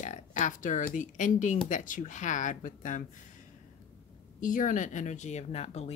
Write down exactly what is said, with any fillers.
at after the ending that you had with them. You're in an energy of not believing